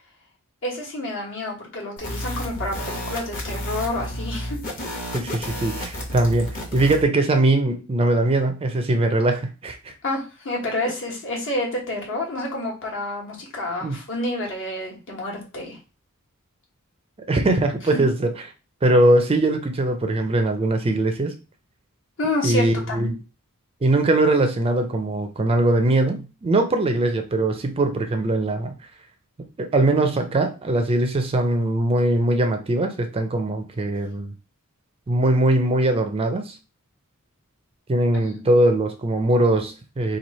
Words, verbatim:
Ese sí me da miedo porque lo utilizan como para películas de terror o así. Sí, sí, sí, sí, también. Y fíjate que ese a mí no me da miedo, ese sí me relaja. Ah, eh, pero ese, es- ese es de terror, no sé, como para música fúnebre de muerte. Puede ser. Pero sí, yo lo he escuchado, por ejemplo, en algunas iglesias Mm, cierto y, también. y nunca lo he relacionado como con algo de miedo. No por la iglesia, pero sí por, por ejemplo, en la, al menos acá, las iglesias son muy, muy llamativas, están como que muy, muy, muy adornadas. Tienen todos los como muros. eh,